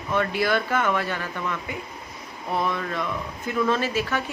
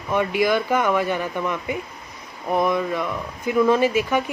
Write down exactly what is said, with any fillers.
और डियर का आवाज़ आ रहा था वहाँ पे। और फिर उन्होंने देखा कि